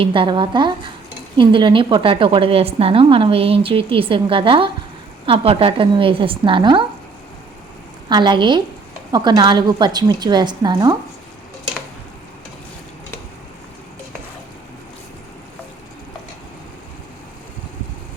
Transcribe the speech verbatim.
దీని తర్వాత ఇందులోనే పొటాటో కూడా వేస్తున్నాను. మనం వేయించి తీసాం కదా, ఆ పొటాటోని వేసేస్తున్నాను. అలాగే ఒక నాలుగు పచ్చిమిర్చి వేస్తున్నాను.